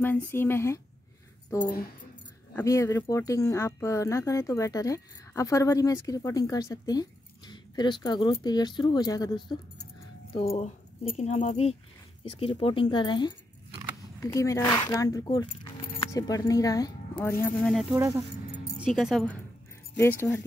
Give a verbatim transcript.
Pregnancy में है, तो अभी ये रिपोर्टिंग आप ना करें तो बेटर है। आप फरवरी में इसकी रिपोर्टिंग कर सकते हैं, फिर उसका ग्रोथ पीरियड शुरू हो जाएगा दोस्तों। तो लेकिन हम अभी इसकी रिपोर्टिंग कर रहे हैं क्योंकि मेरा प्लांट बिल्कुल से बढ़ नहीं रहा है और यहाँ पे मैंने थोड़ा सा इसी का सब वेस्ट भर दिया।